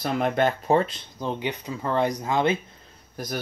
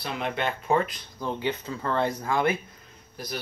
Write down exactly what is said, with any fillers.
On my back porch, a little gift from Horizon Hobby. This is